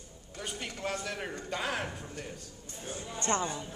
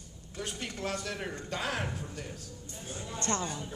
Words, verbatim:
There's people out there that are dying from this. Tell them.